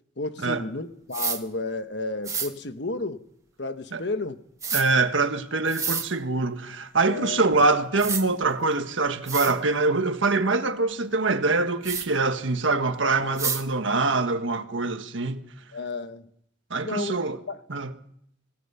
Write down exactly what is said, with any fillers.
Porto, é. no Pádua é, é Porto Seguro, Praia do Espelho? É, Praia do Espelho é de Porto Seguro. Aí para o seu lado, tem alguma outra coisa que você acha que vale a pena? Eu, eu falei mais para você ter uma ideia do que, que é, assim, sabe? Uma praia mais abandonada, alguma coisa assim. É... Aí para o seu lado...